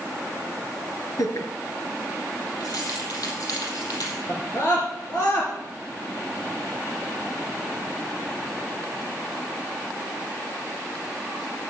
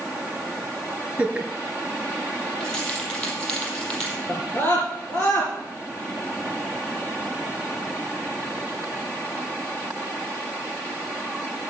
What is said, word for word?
(no speech)